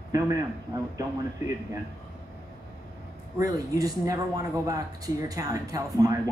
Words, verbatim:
No, ma'am. I don't want to see it again. Really? You just never want to go back to your town I, in California? My